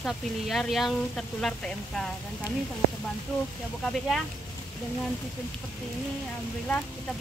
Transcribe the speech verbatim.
sapi liar yang tertular P M K, dan kami sangat terbantu ya Bu Kabid ya dengan sistem seperti ini. Alhamdulillah kita